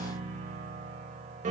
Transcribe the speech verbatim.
(no speech)